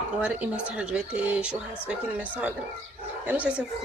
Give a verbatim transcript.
Agora, e mais tarde vai ter churrasco aqui na minha sogra. Eu não sei se eu